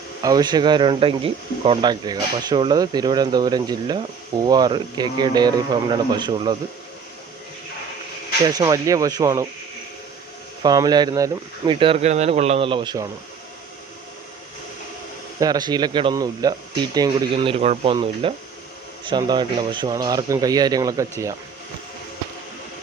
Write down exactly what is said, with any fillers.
ആവശ്യക്കാരുണ്ടെങ്കിൽ contact ചെയ്യുക. പശു ഉള്ളത് തിരുവനന്തപുരം ജില്ല പൂവാറ് കെ കെ ഡയറി ഫാമിലാണ് പശു ഉള്ളത്. അത്യാവശ്യം വലിയ പശുവാണ്. ഫാമിലായിരുന്നാലും വീട്ടുകാർക്കായിരുന്നാലും കൊള്ളാമെന്നുള്ള പശുവാണ്. വേറെ ശീലക്കേടൊന്നുമില്ല, തീറ്റയും കുടിക്കുന്നൊരു കുഴപ്പമൊന്നുമില്ല. ശാന്തമായിട്ടുള്ള പശുവാണ്. ആർക്കും കൈകാര്യങ്ങളൊക്കെ ചെയ്യാം.